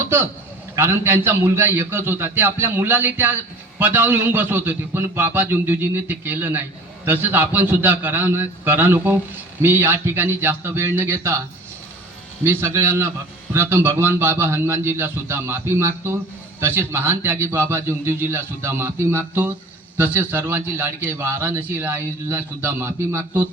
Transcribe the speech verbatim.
होतं, कारण त्यांचा मुलगा एकच होता, ते आपल्या मुलाला त्या पदावर येऊन बसवत होते, पण बाबा जुमदुजीने ते केलं नाही. तसंच आपण सुद्धा करा करा नको. मी या ठिकाणी जास्त वेळ न घेता मी सगळ्यांना प्रथम भगवान बाबा हनुमानजीला सुद्धा माफी मागतो, तसेच महान त्यागी बाबा जुमदुजीला सुद्धा माफी मागतो, तसेच सर्वांची लाडके वाराणसी आईला सुद्धा माफी मागतो.